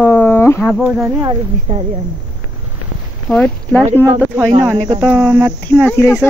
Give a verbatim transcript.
थाहा पाउँदैन अलिक बिस्तारै अनि हो लास्टमा त छैन भनेको त माथि माथि रहेछ